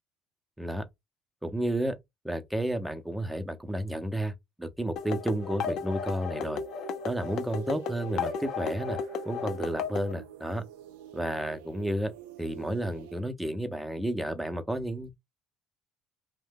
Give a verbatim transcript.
Đó, cũng như á là cái, a, bạn cũng có thể bạn cũng đã nhận ra được cái mục tiêu chung của việc nuôi con này rồi, đó là muốn con tốt hơn về mặt sức khỏe nè, muốn con tự lập hơn nè, đó. Và cũng như á, thì mỗi lần, kiểu, nói chuyện với bạn với vợ bạn mà có những